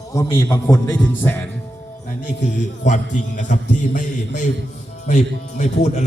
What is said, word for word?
ก็มีบางคนได้ถึงแสนนะนี่คือความจริงนะครับที่ไม่ไม่ไม่ไม่พูดอะไร